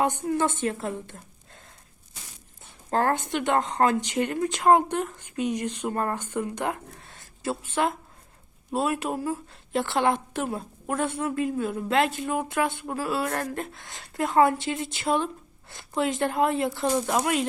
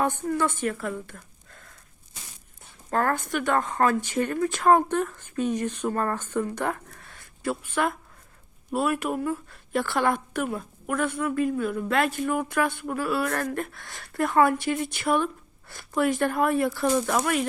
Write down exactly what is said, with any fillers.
Aslında nasıl yakaladı? Manastırda hançeri mi çaldı? Birinci Su Manastırı'nda. Yoksa Lloyd onu yakalattı mı? Orasını bilmiyorum. Belki Lord Ras bunu öğrendi ve hançeri çalıp bu ejderhayı yakaladı ama